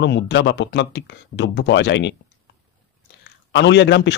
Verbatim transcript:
কোনো মুদ্রা বা প্রত্নতাত্ত্বিক দ্রব্য পাওয়া যায়নি। আনুলিয়া গ্রামটি